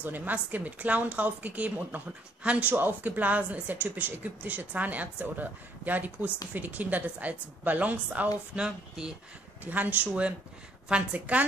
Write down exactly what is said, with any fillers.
so eine Maske mit Clown draufgegeben und noch ein Handschuh aufgeblasen. Ist ja typisch ägyptische Zahnärzte oder ja, die pusten für die Kinder das als Ballons auf, ne? Die, die Handschuhe. Fand sie ganz